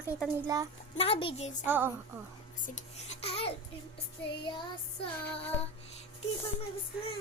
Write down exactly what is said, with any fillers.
Kita nila. Naka-video sa Oo, oo. Sige. Al, impas na yasa. Di ba mag